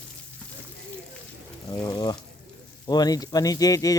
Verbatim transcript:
เออโอ้วันนี้วันนี้เจ๊เจ๊